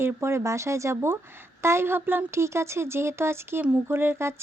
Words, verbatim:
এরপরে বাসায় যাব। তাই ভাবলাম ঠিক আছে, যেহেতু আজকে মুঘলের কাজ